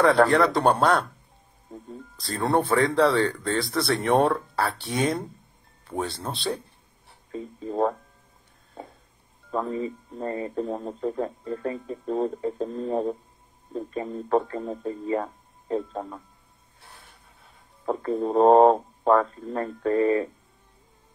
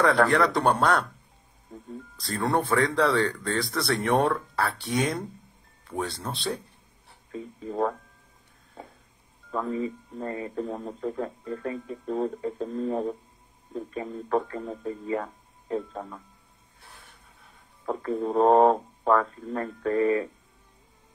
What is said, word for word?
aliviar a tu mamá. Uh-huh. Sin una ofrenda de, de este señor, ¿a quién? Pues no sé. Sí, igual. A mí me tenía mucho esa, esa inquietud, ese miedo de que a mí, ¿por qué me seguía el chamán? Porque duró fácilmente